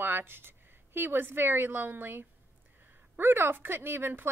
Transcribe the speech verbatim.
watched. He was very lonely. Rudolph couldn't even play